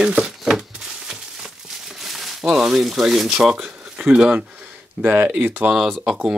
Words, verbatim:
valamint megint csak külön, de itt van az akkumulátor